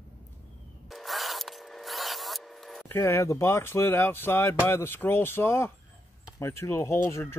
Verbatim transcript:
Okay, I have the box lid outside by the scroll saw. My two little holes are